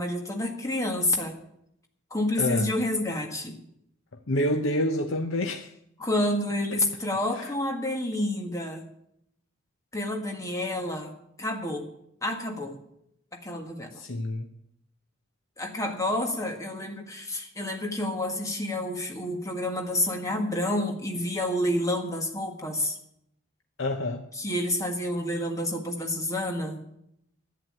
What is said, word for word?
Olha, eu tô na criança, cúmplices de um Ah, resgate. meu Deus, eu também. Quando eles trocam a Belinda pela Daniela, acabou. Acabou aquela novela. Sim. Acabou, nossa, eu lembro, eu lembro que eu assistia o, sh- o programa da Sônia Abrão e via o leilão das roupas, Aham. que eles faziam o leilão das roupas da Suzana.